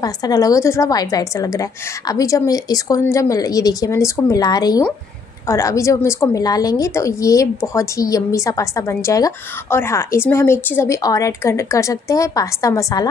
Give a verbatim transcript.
Pasta डाला हुआ तो थोड़ा वाइट वाइट सा लग रहा है। अभी जब मैं इसको जब मिल ये देखिए मैंने इसको मिला रही हूँ, और अभी जब हम इसको मिला लेंगे तो ये बहुत ही यम्मी सा पास्ता बन जाएगा। और हाँ, इसमें हम एक चीज़ अभी और ऐड कर कर सकते हैं, पास्ता मसाला।